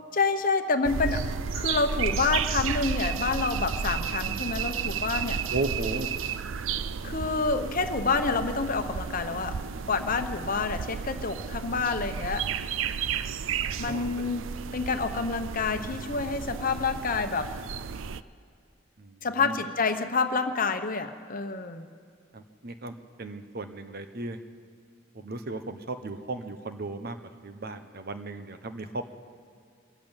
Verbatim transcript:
ใช่ใช่แต่มันเป็นคือเราถูบ้านครั้งนึงเนี่ยบ้านเราแบบสามครั้งใช่ไหมเราถูบ้านเนี่ยโอ้โหคือแค่ถูบ้านเนี่ยเราไม่ต้องไปออกกำลังกายแล้วอะกวาดบ้านถูบ้านอะเช็ดกระจกข้างบ้านอะไรอย่างเงี้ยมันเป็นการออกกำลังกายที่ช่วยให้สภาพร่างกายแบบสภาพจิตใจสภาพร่างกายด้วยอะเออครับนี่ก็เป็นส่วนหนึ่งเลยที่ผมรู้สึกว่าผมชอบอยู่ห้องอยู่คอนโดมากกว่าซื้อบ้านแต่วันหนึ่งเดี๋ยวถ้ามีครอบ